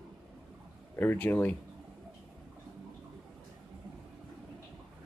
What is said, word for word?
Originally